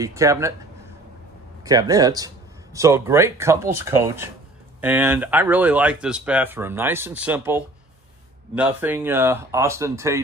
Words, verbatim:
cabinet cabinets. So great couples coach. And I really like this bathroom. Nice and simple. Nothing uh, ostentatious.